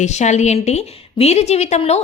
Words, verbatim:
విషయాలు ఏంటి, వీరి జీవితంలో